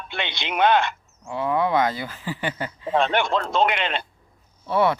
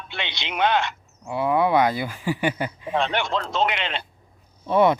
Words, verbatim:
เลยชิงมาอ๋อว่าอยู่เออเลิกคนโตกันเลยเนี่ยโอ้